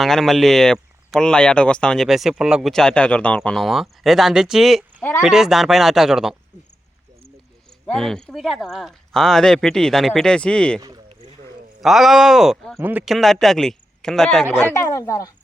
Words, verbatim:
కానీ మళ్ళీ పుల్ల ఏటకు వస్తామని చెప్పేసి పుల్ల గుచ్చి అటాక్ చూడదాం అనుకున్నాము. ఏ దాన్ని తెచ్చి పెట్టేసి దానిపైన అటాక్ చూడదాం. అదే పెట్టి దానికి పెట్టేసి కావు ముందు కింద అటాక్లు కింద అటాక్లు పడు